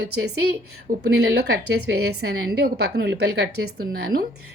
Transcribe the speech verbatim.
వచ్చేసి ఉప్పు నీళ్ళలో కట్ చేసి వేసేసానండి. ఒక పక్కన ఉల్లిపాయలు కట్ చేస్తున్నాను.